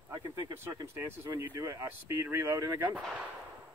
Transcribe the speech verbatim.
I can think of circumstances when you do a, a speed reload in a gunfight.